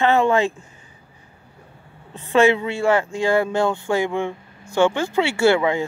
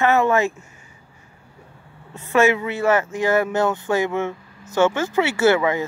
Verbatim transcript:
kind of like flavory, like the uh, melon flavor. So, but it's pretty good right here.